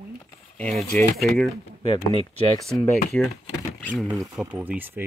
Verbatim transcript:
And a J figure. We have Nick Jackson back here. Let me move a couple of these figures.